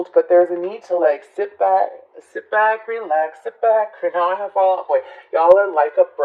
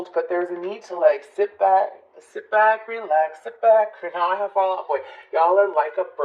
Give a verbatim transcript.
but there's a need to like sit back, sit back, relax, sit back. Now I have fallen off. Wait, y'all are like a